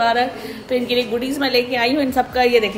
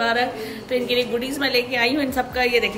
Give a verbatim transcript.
तो इनके लिए गुडीज मैं लेके आई हूँ इन सबका, ये देखिए